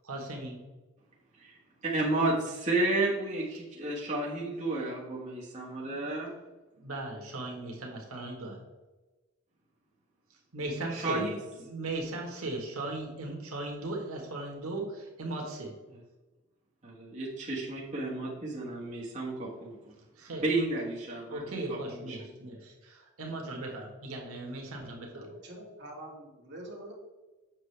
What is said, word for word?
اماد سه، اون یکی شاهین دوه با میثم. آره بله، شاهین میثم اسپنانی دو. میثم سه، شاهین میثم سه، شاهین ام... شاهین دو، اسپنانی دو، اماد سه. آره یه چشمک به اماد میزنم، میثم رو کاپو میکنم به این دلیل شب اوکی باش. مرسی مرسی. اماد جان بفرم. میگم میثم جان بفرم. چرا رضا